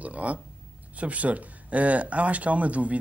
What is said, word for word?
não é? senhor Professor, uh, eu acho que há uma dúvida